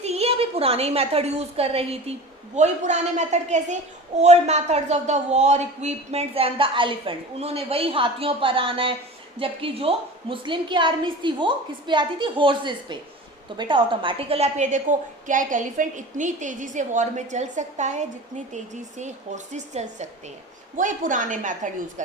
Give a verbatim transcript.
ये अभी पुराने मेथड यूज कर रही थी। वही पुराने मेथड कैसे, old methods of the war equipments and the elephant, उन्होंने वही हाथियों पर आना है, जबकि जो मुस्लिम की आर्मीज थी वो किस पे आती थी, हॉर्सेस पे। तो बेटा ऑटोमेटिकली आप ये देखो, क्या एक एलिफेंट इतनी तेजी से वॉर में चल सकता है जितनी तेजी से हॉर्सेस चल सकते हैं। वही पुराने मेथड यूज कर